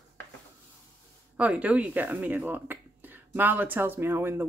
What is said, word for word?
Oh, you do? You get a meter lock. Marla tells me how in the